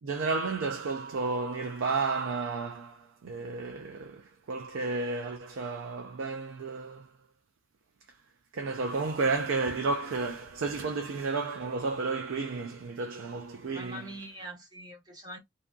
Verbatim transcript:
Generalmente ascolto Nirvana, eh, qualche altra band, che ne so, comunque anche di rock, se si può definire rock non lo so, però i Queen, mi piacciono molti Mamma Queen. mia, sì, mi piacciono anche